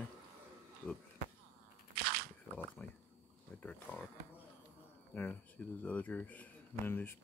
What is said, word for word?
Oops. I fell off my, my dirt collar. There, see those oters? And then these